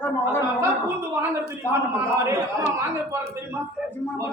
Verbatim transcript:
பூண்டு வாங்க தெரியுமா? வாங்க போறது தெரியுமா?